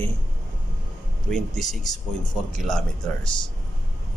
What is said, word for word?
twenty-six point four kilometers.